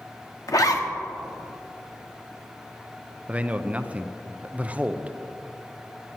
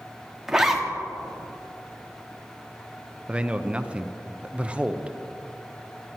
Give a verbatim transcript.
But I know of nothing. But hold.